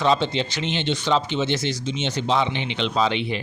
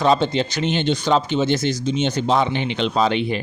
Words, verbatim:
श्रापित यक्षिणी है जो श्राप की वजह से इस दुनिया से बाहर नहीं निकल पा रही है।